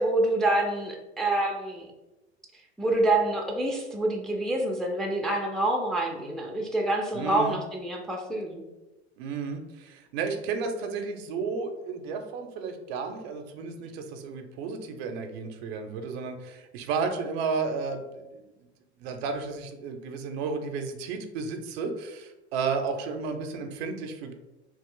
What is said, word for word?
wo du dann ähm, wo du dann riechst, wo die gewesen sind, wenn die in einen Raum reingehen, dann riecht der ganze Raum nach Mhm. den ihrem Parfüm. Mhm. Na, ich kenne das tatsächlich so in der Form vielleicht gar nicht, also zumindest nicht, dass das irgendwie positive Energien triggern würde, sondern ich war halt schon immer, äh, da dadurch, dass ich 'ne gewisse Neurodiversität besitze, äh, auch schon immer 'n bisschen empfindlich für